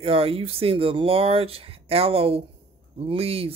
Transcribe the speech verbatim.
Uh, you've seen the large aloe leaves